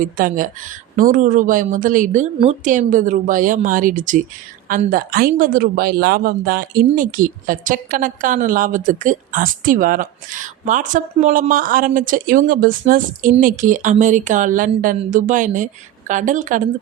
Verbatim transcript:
விற்றாங்க. நூறு ரூபாய் முதலீடு நூற்றி ஐம்பது ரூபாயாக மாறிடுச்சு. அந்த ஐம்பது ரூபாய் லாபம் தான் இன்றைக்கி லட்சக்கணக்கான லாபத்துக்கு அஸ்திவாரம். வாட்ஸ்அப் மூலமாக ஆரம்பித்த இவங்க பிஸ்னஸ் இன்றைக்கி அமெரிக்கா, லண்டன், துபாய்னு கடல் கடந்து